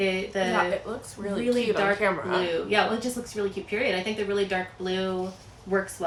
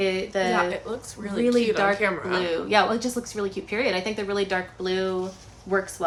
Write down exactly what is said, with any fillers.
The yeah, it looks really, really cute dark on camera. Blue. Yeah, well, it just looks really cute, period. I think the really dark blue works well.